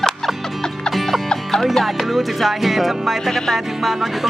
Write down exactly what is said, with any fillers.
เขาอยากจะรู้ถึงสาเหตุทำไมตั๊กแตนถึงมานอนอยู่ตรง